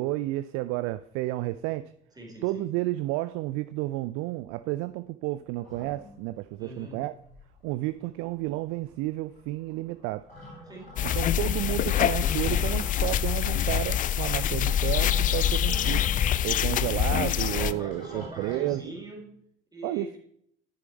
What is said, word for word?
e esse agora feião recente, sim, sim, todos sim. eles mostram o Victor Von Doom, apresentam para o povo que não conhece, né, para as pessoas uhum. que não conhecem, um Victor que é um vilão vencível, fim ilimitado. Sim. Então todo mundo conhece ele como só apenas um cara com uma massa de ferro que pode ser vencido, ou congelado, ou, ou preso. Só isso.